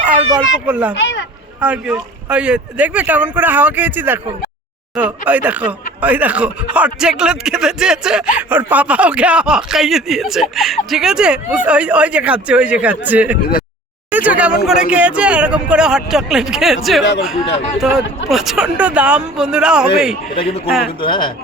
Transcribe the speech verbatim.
আর গল্প করলাম ওই দেখবে কেমন করে হাওয়া খেয়েছি দেখো ওই দেখো ওই দেখো হট চকলেট খেতে চেয়েছে ওর পাপা ওকে হাওয়া খাইয়ে দিয়েছে ঠিক আছে ওই ওই যে খাচ্ছে ওই যে খাচ্ছে কেমন করে খেয়েছে এরকম করে হট চকলেট খেয়েছে তো প্রচন্ড দাম বন্ধুরা হবেই।